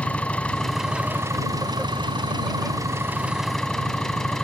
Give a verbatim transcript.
(no speech)